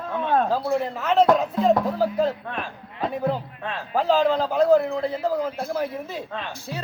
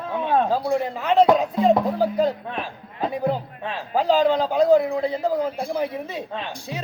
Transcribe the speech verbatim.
நம்மளுடைய நாடக ரசிகர் பொதுமக்கள் அனைவரும் பல்லாடுவான பலகோரினுடைய எந்த பகவான் தங்கமாக இருந்து